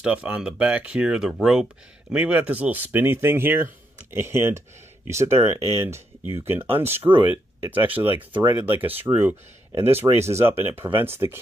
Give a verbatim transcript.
stuff on the back here, the rope, and we've got this little spinny thing here, and you sit there and you can unscrew it. It's actually like threaded like a screw, and this raises up and it prevents the